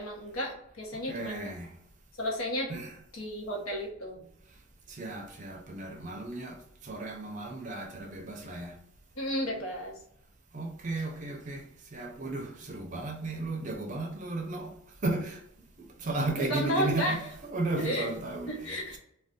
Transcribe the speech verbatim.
Emang enggak, biasanya di mana? Eh. Selesainya di hotel itu. Siap, siap, benar. Malamnya, sore sama malam udah acara bebas lah ya? Hmm, bebas. Oke, oke, oke. Siap. Waduh, seru banget nih lu. Jago banget lu, Retno. Soal kayak gini-gini. Udah, udah tahu.